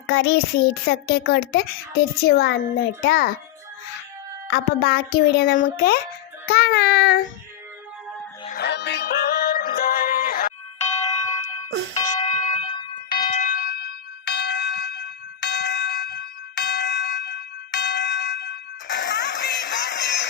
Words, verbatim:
തക്കാളി സീഡ്സ് ഒക്കെ കൊടുത്ത് തിരിച്ച് വന്നിട്ടോ. അപ്പോൾ ബാക്കി വീഡിയോ നമുക്ക് കാണാം.